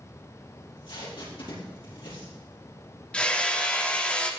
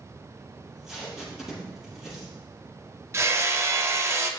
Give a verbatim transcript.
(no speech)